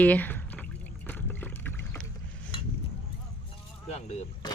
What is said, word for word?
เครื่องดื่ม